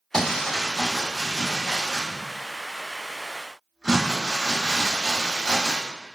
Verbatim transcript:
(no speech)